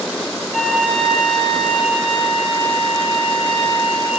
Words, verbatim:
(no speech)